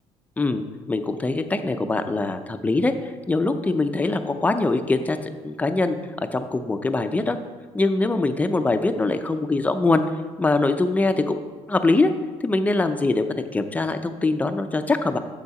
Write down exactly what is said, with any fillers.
Ừm, mình cũng thấy cái cách này của bạn là hợp lý đấy. Nhiều lúc thì mình thấy là có quá nhiều ý kiến cá cá nhân ở trong cùng một cái bài viết đó. Nhưng nếu mà mình thấy một bài viết nó lại không ghi rõ nguồn, mà nội dung nghe thì cũng hợp lý đấy, thì mình nên làm gì để có thể kiểm tra lại thông tin đó nó cho chắc hả bạn?